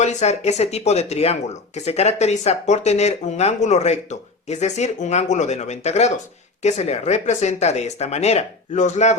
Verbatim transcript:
visualizar ese tipo de triángulo, que se caracteriza por tener un ángulo recto, es decir, un ángulo de noventa grados, que se le representa de esta manera. Los lados